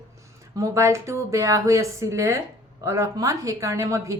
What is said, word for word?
মোবাইলটো বেয়া হৈ আছিলে অলপমান, সেইকাৰণে মই